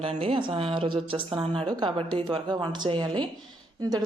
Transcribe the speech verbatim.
అండి ఆ రోజు వచ్చేస్తాను అన్నాడు కాబట్టి త్వరగా వంట చేయాలి. ఇంతటి